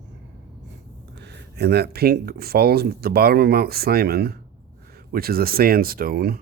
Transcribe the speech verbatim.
And that pink follows the bottom of Mount Simon, which is a sandstone.